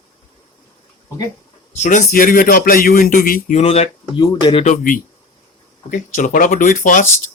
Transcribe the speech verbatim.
Okay, students, here we have to apply u into v. You know that u derivative of v. Okay, chalo, fatapat do it fast.